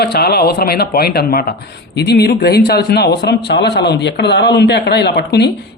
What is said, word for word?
చాలా అవసరమైన పాయింట్ అనమాట. ఇది మీరు గ్రహించాల్సిన అవసరం చాలా చాలా ఉంది. ఎక్కడ దారాలు ఉంటే అక్కడ ఇలా పట్టుకుని